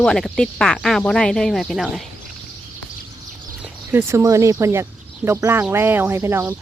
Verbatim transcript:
ตัวเนี่ยก็ติดปากอ้าบ่ได้เลยไหมพี่น้องคือซูเมอร์นี่เพิ่นอยากลบล้างแล้วให้พี่น้อง